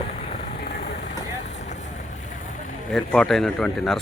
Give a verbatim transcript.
ఏర్పాటైనటువంటి nursery